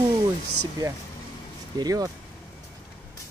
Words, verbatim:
себе вперед.